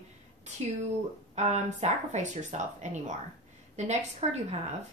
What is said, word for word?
to um, sacrifice yourself anymore. The next card you have